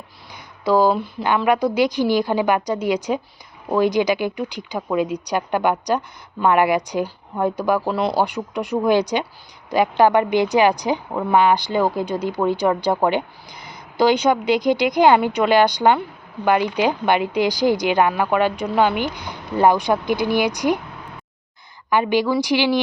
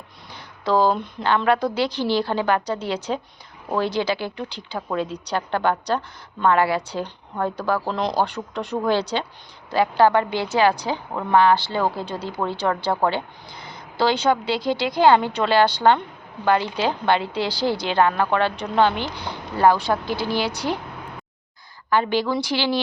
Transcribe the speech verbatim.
তো আমরা তো দেখিনি এখানে বাচ্চা দিয়েছে। ওই যে এটাকে একটু ঠিকঠাক করে দিচ্ছে, একটা বাচ্চা মারা গেছে, হয়তো বা কোনো অসুখ টসুখ হয়েছে, তো একটা আবার বেঁচে আছে, ওর মা আসলে ওকে যদি পরিচর্যা করে। তো এই সব দেখে টেখে আমি চলে আসলাম বাড়িতে। বাড়িতে এসে এই যে রান্না করার জন্য আমি লাউ শাক কেটে নিয়েছি আর বেগুন ছিঁড়ে নিয়ে